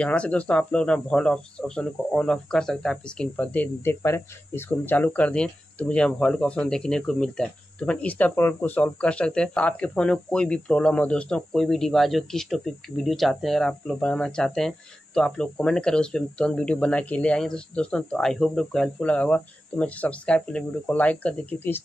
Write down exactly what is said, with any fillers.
यहाँ से दोस्तों आप लोग ना वॉल्ट ऑप्शन को ऑन ऑफ कर सकते हैं। आप स्क्रीन पर दे, देख पा रहे हैं, इसको हम चालू कर दिए तो मुझे यहाँ वॉल्ट का ऑप्शन देखने को मिलता है। तो फ्रेंड इस तरह प्रॉब्लम को सॉल्व कर सकते हैं। तो आपके फ़ोन में कोई भी प्रॉब्लम हो दोस्तों, कोई भी डिवाइस हो, किस टॉपिक की वीडियो चाहते हैं अगर आप लोग बनाना चाहते हैं तो आप लोग कमेंट करें, उस पर हम तुरंत वीडियो बना के ले आएंगे दोस्तों। तो आई होप आपको हेल्पफुल लगा होगा, तो मैं सब्सक्राइब कर ले, वीडियो को लाइक कर दे, क्योंकि